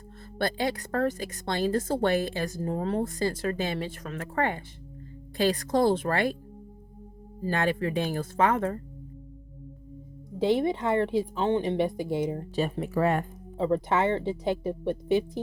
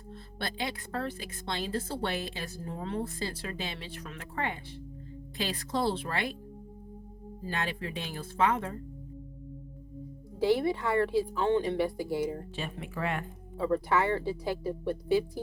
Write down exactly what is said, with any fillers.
but experts explain this away as normal sensor damage from the crash. Case closed, right? Not if you're Daniel's father. David hired his own investigator, Jeff McGrath, a retired detective with fifteen